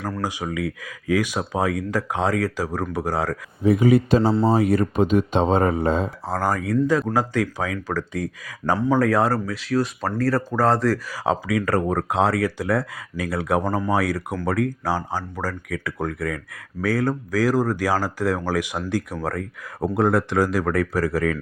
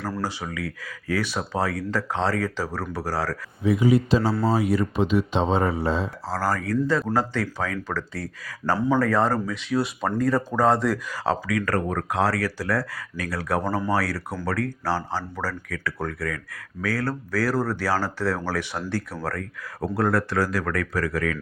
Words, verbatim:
ன்னு சொல்லி ஏசப்பா இந்த காரியத்தை விரும்புகிறாரு. வெகுளித்தனமா இருப்பது தவறல்ல, ஆனால் இந்த குணத்தை பயன்படுத்தி நம்மளை யாரும் மிஸ்யூஸ் பண்ணிடக்கூடாது அப்படின்ற ஒரு காரியத்தில் நீங்கள் கவனமாக இருக்கும்படி நான் அன்புடன் கேட்டுக்கொள்கிறேன். மேலும் வேறொரு தியானத்தில் உங்களை சந்திக்கும் வரை உங்களிடத்திலிருந்து விடைபெறுகிறேன்.